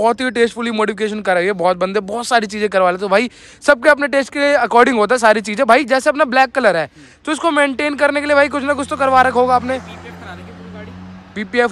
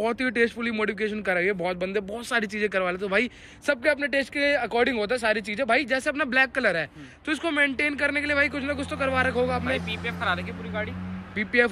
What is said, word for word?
बहुत ही tastefully modification कराई है, बहुत बंदे बहुत सारी चीज़ें करवा लेते तो भाई सबके अपने टेस्ट के अकॉर्डिंग होता है सारी चीज़ें। भाई जैसे अपना ब्लैक कलर है तो इसको मेंटेन करने के लिए भाई कुछ ना कुछ तो करवा रखा होगा आपने। पीपीएफ करा रखी पूरी गाड़ी, पीपीएफ